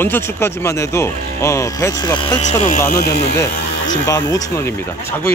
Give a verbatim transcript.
전저주까지만 해도 어, 배추가 팔천 원, 만 원이었는데 지금 만 오천 원입니다. 자구